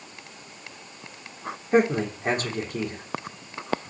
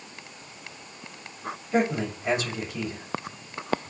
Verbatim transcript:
"Certainly," answered Yaquita.